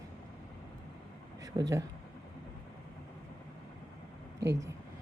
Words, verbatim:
সোজা এই যে